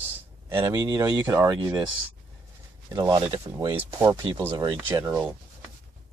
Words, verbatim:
And I mean, you know, you could argue this in a lot of different ways. Poor people is a very general